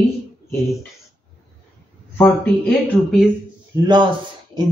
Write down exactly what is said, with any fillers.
forty-eight rupees loss in